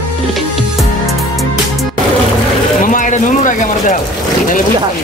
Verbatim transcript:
Mama ada nunu lagi sama dia. Ini lebih lagi.